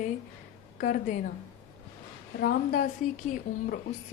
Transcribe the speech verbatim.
कर देना। रामदासी की उम्र उस